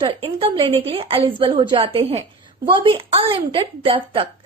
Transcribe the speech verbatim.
Income लेने के लिए एलिजिबल हो जाते हैं, वो भी अनलिमिटेड डेप्थ तक।